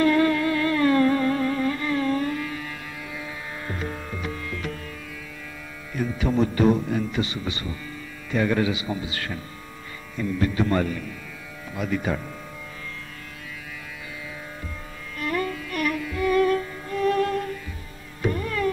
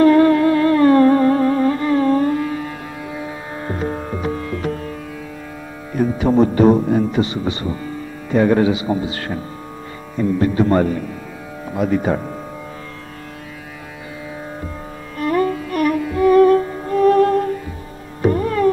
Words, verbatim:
ఎంత ముద్దు ఎంత సొగసు. త్యాగరాజస్ కాంపోజిషన్ ఇన్ బిందుమాలిని ఆదితాళ్.